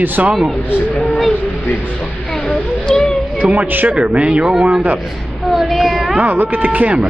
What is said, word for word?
Song. Too much sugar, man. You're all wound up. Oh, look at the camera.